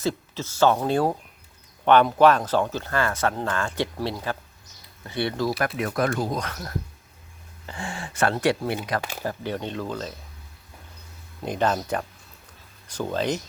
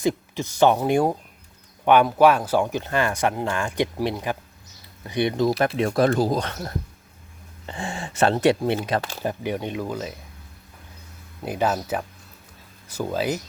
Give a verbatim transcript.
สิบจุดสอง นิ้วความกว้าง สองจุดห้า สันหนาเจ็ดมิลครับคือดูแป๊บเดียวก็รู้ สันเจ็ดมิลครับแป๊บเดียวนี่รู้เลยนี่ด้ามจับสวย